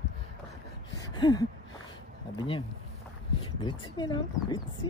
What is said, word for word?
Sabi niya, greet me now, greet